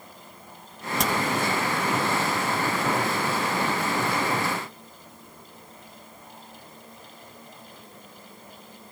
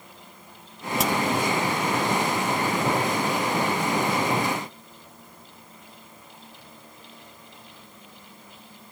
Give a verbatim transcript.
(no speech)